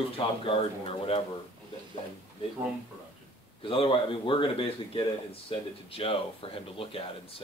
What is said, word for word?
rooftop garden or whatever, then maybe, drone production. Because otherwise, I mean, we're going to basically get it and send it to Joe for him to look at it and say,